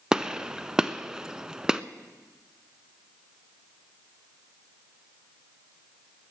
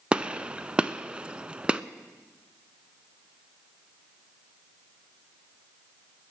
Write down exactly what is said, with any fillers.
(no speech)